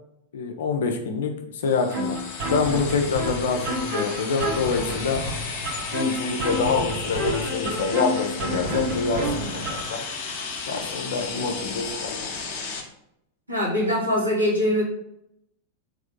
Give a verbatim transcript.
on beş günlük seyahatim var. Ben bunu tekrar da tatilde yapacağım. Dolayısıyla mümkünlikle daha uzun süre yapmasınlar. Ben bu Ha, birden fazla geleceğimi